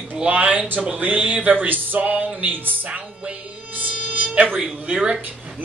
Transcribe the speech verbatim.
Blind to believe every song needs sound waves, every lyric